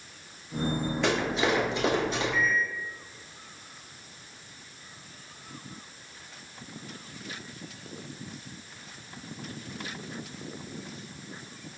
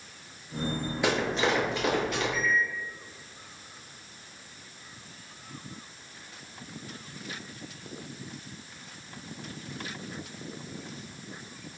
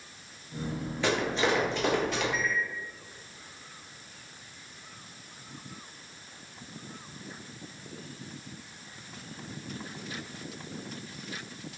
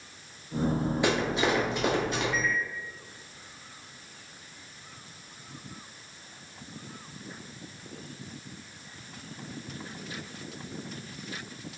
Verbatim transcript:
(no speech)